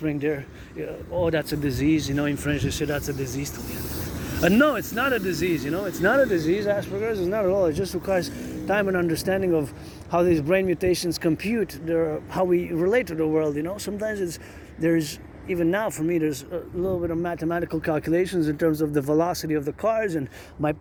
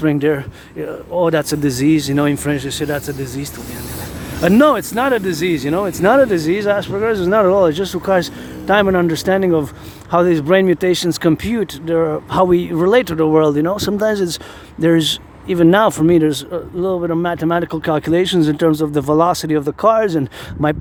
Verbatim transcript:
bring their, uh, oh, that's a disease, you know, in French they say that's a disease to me. Uh, no, it's not a disease, you know, it's not a disease. Asperger's is not at all. It just requires time and understanding of how these brain mutations compute, their, how we relate to the world, you know. Sometimes it's, there's, even now for me, there's a little bit of mathematical calculations in terms of the velocity of the cars and my